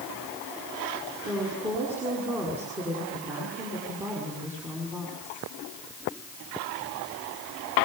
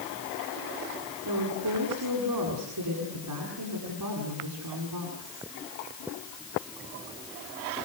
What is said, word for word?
There were four steel boats fitted at the back and at the bottom of each one box.